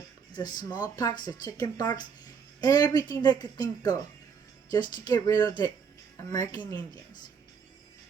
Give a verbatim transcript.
the smallpox, the chicken pox, everything they could think of just to get rid of the American Indians.